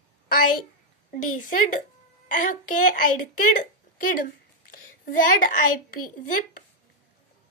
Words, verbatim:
I decid, K I'd kid, kid, Z I P, zip,